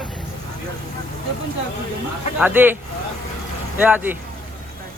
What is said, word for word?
आधी हे आधी